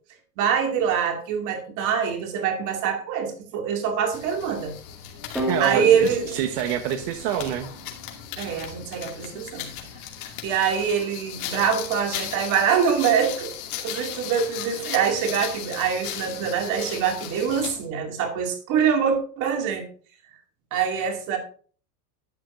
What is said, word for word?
Vai de lá que o médico tá aí, você vai conversar com eles, que eu só faço o que ele manda. É, aí ele... Vocês seguem a prescrição, né? É, a gente segue a prescrição. E aí ele, bravo com a gente, aí vai lá no médico, os estudantes dizem, aí chegou aqui, aí os estudantes aí chegou aqui bem mansinho, aí essa coisa esculhambou com a gente. Aí essa...